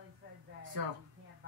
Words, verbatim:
So